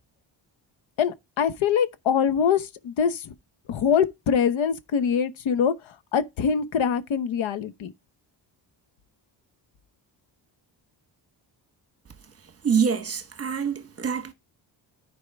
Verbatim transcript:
And I feel like almost this whole presence creates, you know, a thin crack in reality. Yes, and that